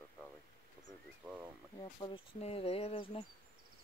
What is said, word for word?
Probably. So this bottom. Yeah, but it's near there, isn't it?